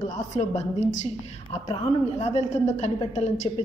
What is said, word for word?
గ్లాస్లో బంధించి ఆ ప్రాణం ఎలా వెళ్తుందో కనిపెట్టాలని చెప్పి